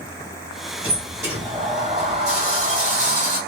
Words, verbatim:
(no speech)